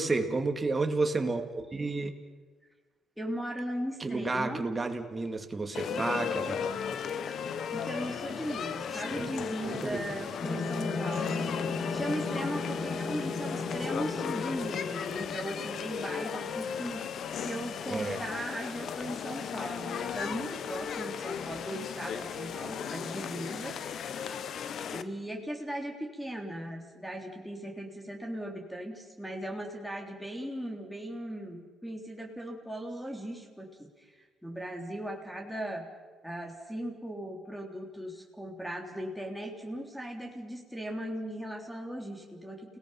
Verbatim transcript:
Você, como que, onde você mora? E Eu moro em que lugar, que Extrema, lugar de Minas que você tá, que a gente... então eu sou de Minas, quase divisa com São Paulo. Chama Extrema porque realmente é o extremo sul de Minas. Então, assim, tem bairros que se eu contar, já estou em São Paulo. Está muito próximo de São Paulo, do estado de São Paulo, a divisa. E aqui a cidade é pequena, a cidade aqui tem cerca de sessenta mil habitantes, mas é uma cidade bem, bem conhecida pelo polo logístico aqui. No Brasil, a cada ah, cinco produtos comprados na internet, um sai daqui de Extrema em relação à logística. Então, aqui tem